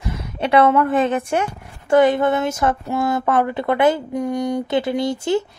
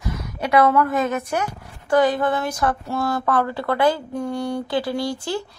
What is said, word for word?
এটাও আমার হয়ে গেছে। তো এইভাবে আমি সব পাউরুটি কটাই কেটে নিয়েছি।